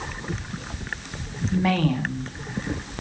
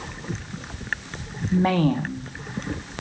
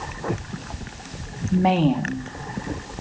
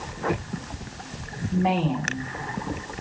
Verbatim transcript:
Man.